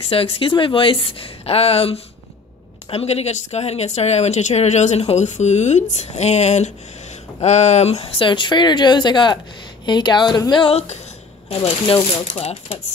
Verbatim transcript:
So excuse my voice. Um, I'm gonna just go ahead and get started. I went to Trader Joe's and Whole Foods, and um, so Trader Joe's, I got a gallon of milk. I have like no milk left. That's